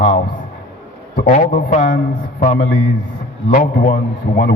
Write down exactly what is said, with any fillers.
house. To all the fans, families, loved ones who want to